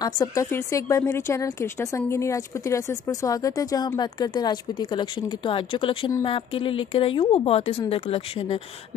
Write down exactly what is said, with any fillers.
आप सबका फिर से एक बार मेरे चैनल कृष्णा संगीनी राजपूती ड्रेसेस पर स्वागत है, जहां हम बात करते हैं राजपूती कलेक्शन की। तो आज जो कलेक्शन मैं आपके लिए लेकर आई हूँ वो बहुत ही सुंदर कलेक्शन है।